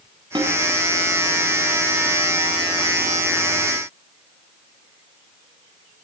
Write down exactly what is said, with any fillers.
(no speech)